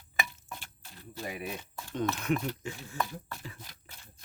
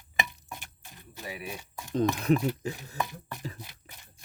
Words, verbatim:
เปื่อยดิ